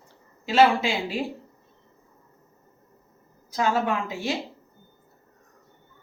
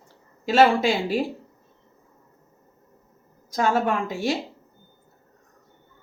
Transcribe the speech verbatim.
ఇలా ఉంటాయండి, చాలా బాగుంటాయి.